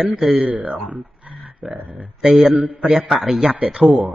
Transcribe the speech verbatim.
cứ tiền Bariya để thua